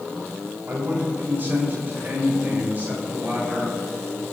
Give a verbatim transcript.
I wouldn't consent to anything except the latter.